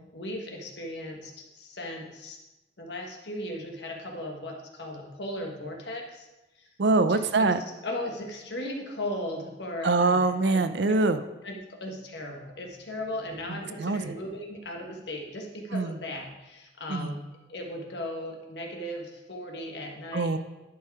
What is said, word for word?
we've experienced since the last few years, we've had a couple of what's called a polar vortex, Woah, which what's is that? ex oh, it's extreme cold for Oh, man, it's ew. it's c it's terrible, it's terrible, and now I'm It sounds considering it. moving out of the state just because Mm. of that. Mhm. Um, it would go negative forty at night. Oh.